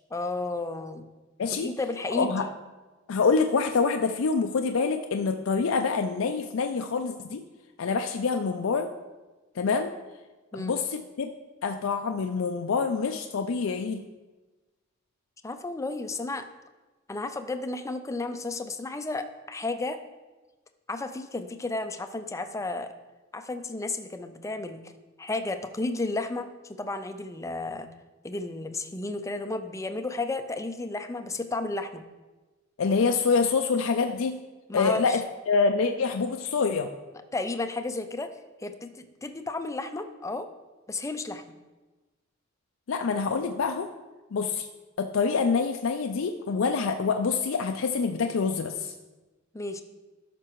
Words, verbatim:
اه. ماشي. طب الحقيقي. هقول لك واحده واحده فيهم، وخدي بالك ان الطريقه بقى الني في ني خالص دي انا بحشي بيها الممبار. تمام. مم. بصي بتبقى طعم الممبار مش طبيعي. مش عارفه والله، بس انا انا عارفه بجد ان احنا ممكن نعمل صلصه، بس انا عايزه حاجه. عارفه في كان في كده، مش عارفه انت عارفه عارفه انت الناس اللي كانت بتعمل حاجه تقليد للحمه، عشان طبعا عيد ال عيد المسيحيين وكده، اللي هم بيعملوا حاجه تقليد للحمه بس هي بطعم اللحمه. اللي هي الصويا صوص والحاجات دي. ما آه لا. اعرفش. آه، اللي هي حبوب الصويا. تقريبا حاجه زي كده. هي بتدي, بتدي طعم اللحمه، اه، بس هي مش لحمه. لا، ما انا هقول لك بقى اهو. بصي، الطريقه الني في ني دي، ولا ه... بصي هتحسي انك بتاكلي رز بس. ماشي.